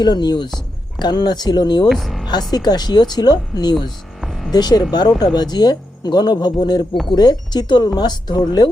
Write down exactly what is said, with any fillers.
ছিল নিউজ, কান্না ছিল নিউজ, হাসি কাশিও ছিল নিউজ। দেশের বারোটা বাজিয়ে গণভবনের পুকুরে চিতল মাছ ধরলেও